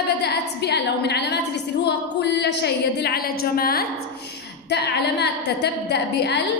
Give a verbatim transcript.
بدأت بأل أو من علامات الاسم هو كل شيء يدل على جماد. علامات تبدأ بأل